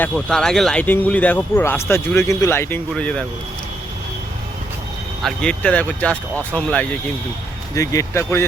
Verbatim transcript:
দেখো তার আগে লাইটিংগুলি দেখো, পুরো রাস্তা জুড়ে কিন্তু লাইটিং করেছে দেখো। আর গেটটা দেখো জাস্ট অসম লাগছে কিন্তু, যে গেটটা করেছে